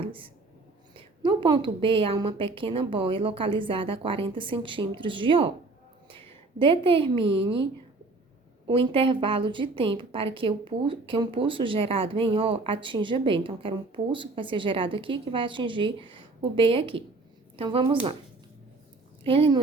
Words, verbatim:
No ponto B, há uma pequena boia localizada a quarenta centímetros de O. Determine o intervalo de tempo para que, o pulso, que um pulso gerado em O atinja B. Então, eu quero um pulso que vai ser gerado aqui, que vai atingir o B aqui. Então, vamos lá. Ele nos